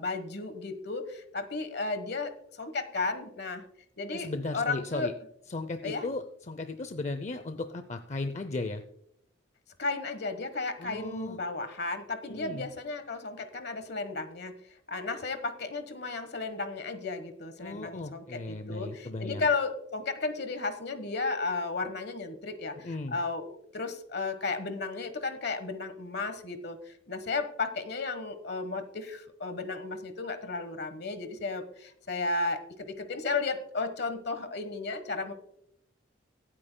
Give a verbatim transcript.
baju gitu, tapi, eee, dia songket kan. Nah, Eh, jadi sebentar, sorry orang tuh sorry, songket iya? itu songket itu sebenarnya untuk apa? Kain aja ya? S kain aja, dia kayak kain Oh, bawahan, tapi dia mhm. biasanya kalau songket kan ada selendangnya. Ah, nah saya pakainya cuma yang selendangnya aja gitu, Oh, selendang oke, songket itu. baik, Jadi kebayang. kalau songket kan ciri khasnya dia, eee, warnanya nyentrik ya, Mhm. eee, terus, eee, kayak benangnya itu kan kayak benang emas gitu. Nah saya pakainya yang, eee, motif, eee, benang emasnya itu nggak terlalu rame, jadi saya saya iket-iketin, saya lihat, eee, contoh ininya cara mem